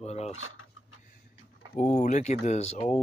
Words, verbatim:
What else? Ooh, look at this. Oh.